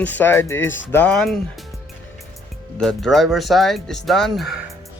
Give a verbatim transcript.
Side is done. The driver side is done.